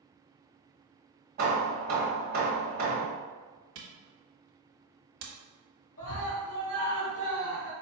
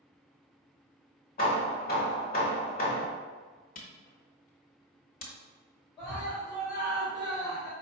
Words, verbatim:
Astronauta!